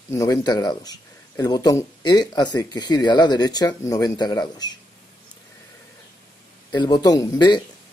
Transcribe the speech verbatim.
noventa grados. El botón E hace que gire a la derecha noventa grados. El botón B